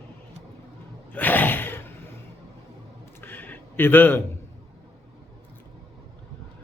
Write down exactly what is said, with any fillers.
ഇത്